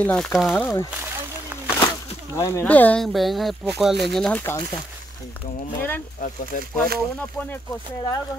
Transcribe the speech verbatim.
La cara, ¿eh? Bien, bien, poco de leña les alcanza. Sí, como miren, a cocer cuando uno pone a cocer algo.